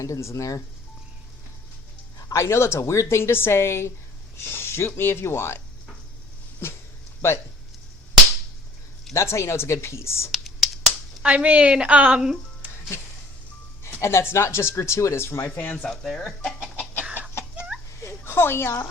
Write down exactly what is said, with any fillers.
in there. I know that's a weird thing to say. Shoot me if you want. But that's how you know it's a good piece. I mean, um... and that's not just gratuitous for my fans out there. Oh, yeah.